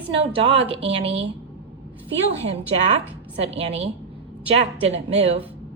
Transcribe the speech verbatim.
"He's no dog, Annie." "Feel him, Jack," said Annie. Jack didn't move.